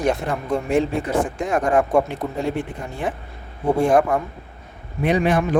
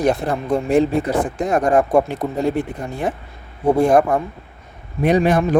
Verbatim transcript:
या फिर हम मेल भी कर सकते हैं। अगर आपको अपनी कुंडली भी दिखानी है वो भी आप हम मेल में हम लोग